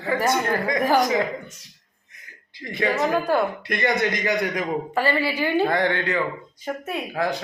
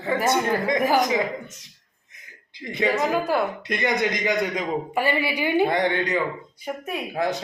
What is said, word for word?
ঠিক আছে ঠিক আছে ঠিক আছে দেবো। তাহলে আমি রেডি হইনি? হ্যাঁ রেডি হও। সত্যি? হ্যাঁ।